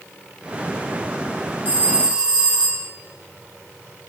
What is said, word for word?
(no speech)